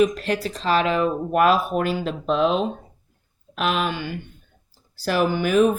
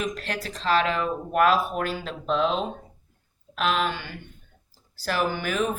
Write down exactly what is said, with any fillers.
pizzicato while holding the bow. Um, so move